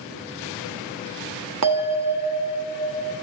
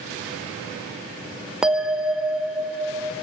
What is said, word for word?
(no speech)